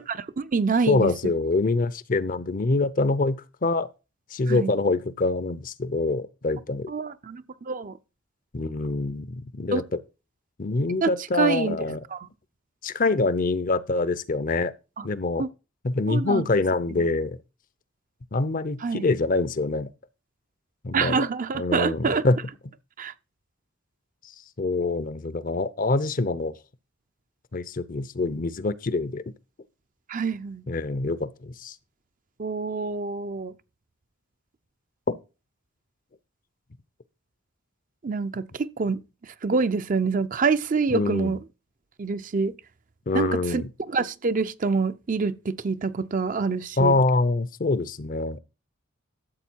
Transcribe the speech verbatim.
だから海なそうなんですよ。いですよ。海なし県なんで、新潟の方行くか、静はい。岡の方行くかなんですけど、大体。ああ、なるほど。うん。で、どっやっぱ、ち新が近いんです潟、か？近いのは新潟ですけどね。あ、でも、うん、やっぱ日そうなんです本海なんね。で、あんまりはい。綺麗じゃないんですよね。まあ、うん。そうなんですよ。だから、淡路島の海水浴場すごい水が綺麗で、はいはい。ええ良かったです。おー、なんか結構すごいですよね。その海水うん、浴もいるし、うなんか釣りん。とかしてる人もいるって聞いたことあるあし、あ、そうですね。